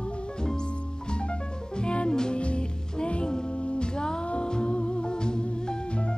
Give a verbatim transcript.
Anything goes.